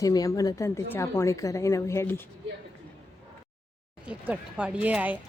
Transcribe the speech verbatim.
મહેમાન હતા ને તે ચા પાણી કરાવીને હવે હેડી એક અઠવાડિયે આયા